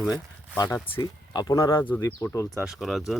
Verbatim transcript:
পাঠাচ্ছি। আপনারা যদি পটল চাষ করার জন্য